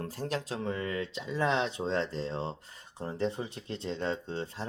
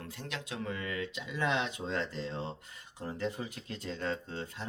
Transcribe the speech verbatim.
생장점을 잘라줘야 돼요. 그런데 솔직히 제가 그 사람